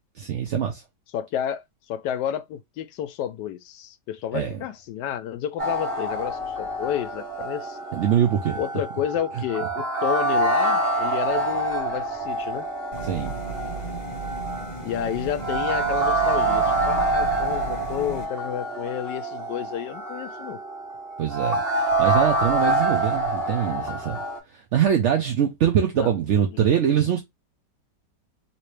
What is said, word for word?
Sim, isso é massa. Só que, a, só que agora, por que que são só dois? O pessoal vai É. ficar assim, ah, antes eu comprava três, agora são só dois, vai ficar nesse... Diminuiu por quê? Outra coisa é o quê? O Tony lá, ele era do Vice City, né? Sim. E aí já tem aquela nostalgia, tipo, ah, eu voltou, quero jogar com ele, e esses dois aí eu não conheço, não. Pois é. Mas a trama vai desenvolver, né? Não tem essa... Na realidade, no- pelo, pelo que dá pra ver no trailer, eles não